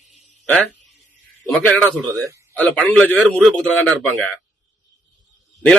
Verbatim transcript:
மக்கள் என்னடா சொல்றது? அதுல பன்னெண்டு லட்சம் பேர் முருக பக்கத்துல தான்டா இருப்பாங்க.